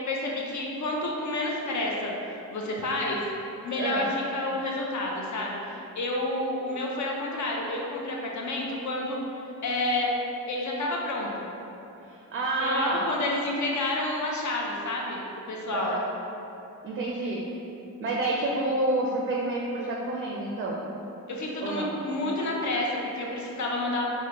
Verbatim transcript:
percebi que quanto com menos pressa você faz, melhor Hã. fica o resultado, sabe. Eu o meu foi ao contrário, eu comprei apartamento quando, eh, ele já estava pronto. Foi logo Ah. quando eles entregaram a chave, sabe, o pessoal. Tá. Entendi. Mas aí, tipo, você fez meio que projeto correndo então? Eu fiz tudo Ou mu não? muito na pressa, porque eu precisava mandar